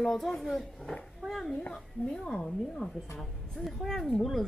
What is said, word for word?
老早是好像民航民航民航是啥？是好像没了。